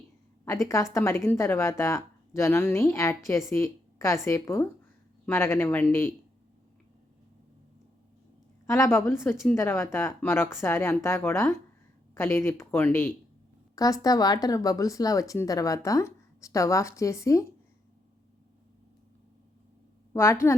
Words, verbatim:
అది కాస్త మరిగిన తర్వాత జొన్నల్ని యాడ్ చేసి కాసేపు మరగనివ్వండి. అలా బబుల్స్ వచ్చిన తర్వాత మరొకసారి అంతా కూడా కలిగి తిప్పుకోండి. కాస్త వాటర్ బబుల్స్లా వచ్చిన తర్వాత స్టవ్ ఆఫ్ చేసి వాటర్